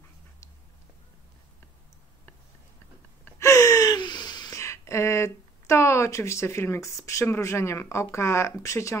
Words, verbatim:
To oczywiście filmik z przymrużeniem oka, przyciągnięciem